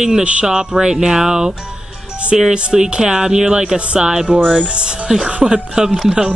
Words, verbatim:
in the shop right now. Seriously, Cam, you're like a cyborg. Like, what the hell?